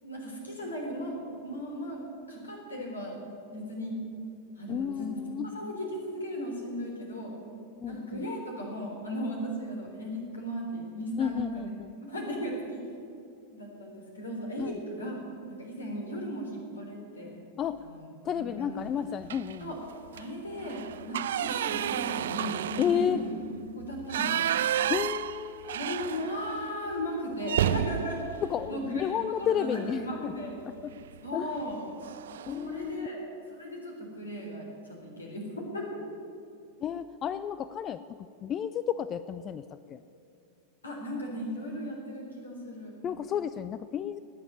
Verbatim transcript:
なんか好きじゃないけど、ままあまあ、かかってれば別に、あ、うーでもずっとそん。こそこ聴き続けるのはしんどいけど、なんかグレーとかも、あの、私、あの、エリック・マーティン、ミスター・うんうんうなんかで、んうん。マーティンが好きだったんですけど、そのエはい。リックが、なんか以前、夜も引っ張れって、あ、あの、テレビなんかありましたね。うんうんうん。そう、あれで、なんかすごい歌うのに、ええー。歌ったんですよ。うーん。あれがまあ、うまくて、なんかもうグレー日本のテレビに がうまくて、そう、それで、それでちょっとグレーがちょっといけるよ。えー、あれなんか彼、なんかビーズとかってやってませんでしたっけ？あ、なんかね、いろいろやってる気がする。なんかそうですよね。なんかビーズ